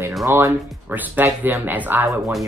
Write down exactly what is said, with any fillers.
later on. Respect them as I would want you